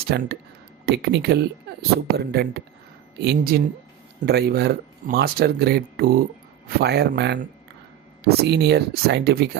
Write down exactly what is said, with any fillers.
assistant, technical superintendent, engine driver, master grade two, fireman, senior scientific